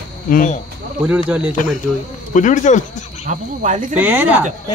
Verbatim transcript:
പുലി പിടിച്ച വല്യച്ഛൻ മരിച്ചുപോയി. പുലി പിടിച്ച